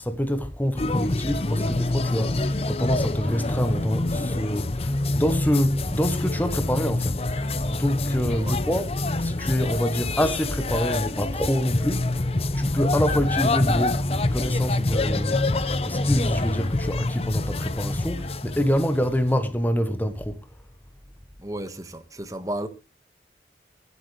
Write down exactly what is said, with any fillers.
Ça peut être contre-productif parce que des fois tu as, tu as tendance à te restreindre dans ce, dans, ce, dans ce que tu as préparé en fait. Donc euh, je crois, si tu es, on va dire, assez préparé, mais pas trop non plus, tu peux à la fois utiliser des connaissances et des skills, je veux dire, que tu as acquis pendant ta préparation, mais également garder une marge de manœuvre d'impro. Ouais, c'est ça, c'est ça. Bah,